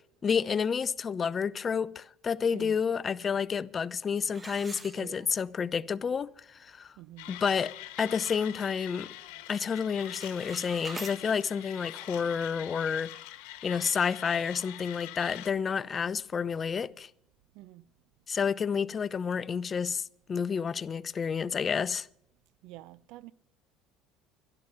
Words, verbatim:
The enemies to lover trope that they do, I feel like it bugs me sometimes because it's so predictable. Hmm. But at the same time, I totally understand what you're saying because I feel like something like horror or, you know, sci-fi or something like that, they're not as formulaic. Hmm. So it can lead to like a more anxious movie watching experience, I guess. Yeah, that